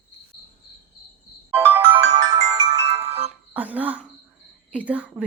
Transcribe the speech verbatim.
Allah, ഇതാ